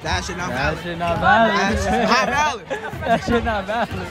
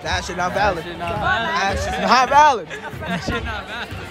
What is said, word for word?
That shit not valid. That shit not valid. That shit not valid. That shit not valid.